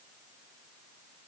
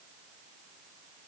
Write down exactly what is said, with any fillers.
(no speech)